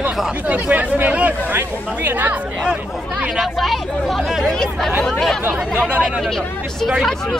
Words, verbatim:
You think we're standing, right? We are not standing. We are not standing. No, no, no, no, no, no. This is very disrespectful.